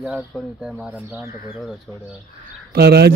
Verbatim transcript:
याद कोनी तय मार रमजान तो कोई रोज़ छोड़े पर आज